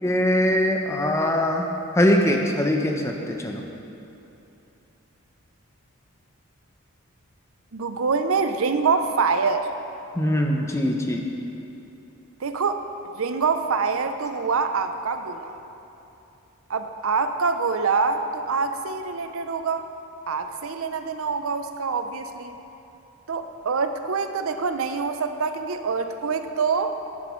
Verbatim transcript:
કે હરિકેન્સ હરિકેન્સ रखते चलो। भूगोल में रिंग ऑफ फायर। हम्म जी जी देखो रिंग ऑफ फायर तो हुआ आग का गोला। अब आग का गोला तो आग से ही रिलेटेड होगा, आग से ही लेना देना होगा उसका ऑब्वियसली। तो अर्थक्वेक तो देखो नहीं हो सकता क्योंकि अर्थक्वेक तो